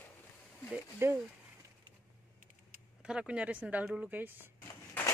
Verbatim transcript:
Dek, deh. Ntar aku nyari sendal dulu, guys.